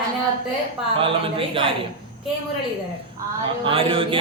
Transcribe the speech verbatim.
അതിനകത്ത് പാർലമെന്ററി കാര്യം കെ മുരളീധരൻ ആരോഗ്യ